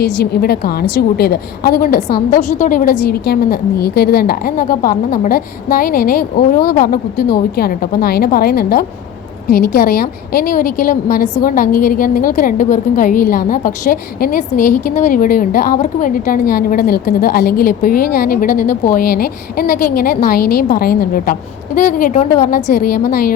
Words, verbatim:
ചേച്ചിയും ഇവിടെ കാണിച്ചു കൂട്ടിയത്. അതുകൊണ്ട് സന്തോഷത്തോടെ ഇവിടെ ജീവിക്കാമെന്ന് നീ കരുതണ്ട എന്നൊക്കെ പറഞ്ഞ് നമ്മുടെ നയനെ ഓരോന്ന് പറഞ്ഞ് കുത്തി നോവിക്കുകയാണ് കേട്ടോ. അപ്പോൾ നയന പറയുന്നുണ്ട്, എനിക്കറിയാം എന്നെ ഒരിക്കലും മനസ്സുകൊണ്ട് അംഗീകരിക്കാൻ നിങ്ങൾക്ക് രണ്ടുപേർക്കും കഴിയില്ല എന്ന്. പക്ഷേ എന്നെ സ്നേഹിക്കുന്നവർ ഇവിടെയുണ്ട്, അവർക്ക് വേണ്ടിയിട്ടാണ് ഞാനിവിടെ നിൽക്കുന്നത്, അല്ലെങ്കിൽ എപ്പോഴേ ഞാൻ ഇവിടെ നിന്ന് പോയേനെ എന്നൊക്കെ ഇങ്ങനെ നയനയും പറയുന്നുണ്ട് കേട്ടോ. ഇത് കേട്ടുകൊണ്ട് പറഞ്ഞാൽ ചെറിയമ്മ നയന